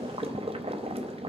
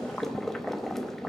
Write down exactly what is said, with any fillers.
(no speech)